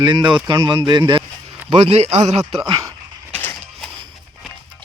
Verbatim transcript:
ಅಲ್ಲಿಂದ ಹೊತ್ಕೊಂಡು ಬಂದು ಬಂದ್ವಿ ಅದ್ರ ಹತ್ರ